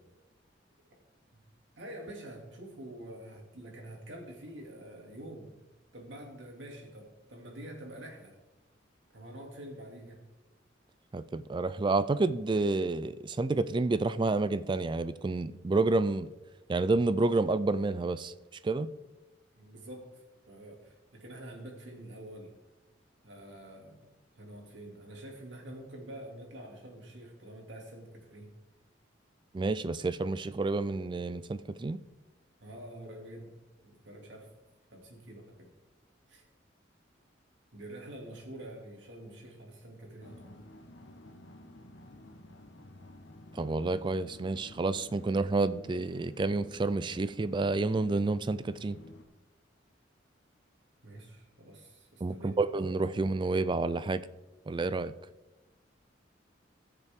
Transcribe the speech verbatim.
اه يا باشا تشوفه، هت- لكن هتكمل فيه آه، يوم؟ طب بعد ماشي، طب طب ما دي هتبقى رحلة، طب هنقعد فين بعدين كده؟ هتبقى رحلة أعتقد. آه، سانت كاترين بيطرح معاها أماكن تانية، يعني بتكون بروجرام، يعني ضمن بروجرام أكبر منها، بس مش كده؟ بالظبط. آه، لكن احنا هنبات فين الأول؟ آه هنقعد فين؟ أنا شايف إن احنا ممكن بقى نطلع على شرم الشيخ طالما أنت عايز سانت كاترين. ماشي، بس هي شرم الشيخ قريبة من آه، من سانت كاترين. اه اه قريبة جدا، فرق مش عارف خمسين كيلو حاجة. دي الرحلة المشهورة يعني، شرم الشيخ على سانت كاترين على طول. طب والله كويس، ماشي خلاص، ممكن نروح نقعد آه، كام يوم في شرم الشيخ، يبقى يوم من ضمنهم سانت كاترين. ماشي خلاص ممكن استبينا. برضه نروح يوم نويبع ولا حاجة، ولا إيه رأيك؟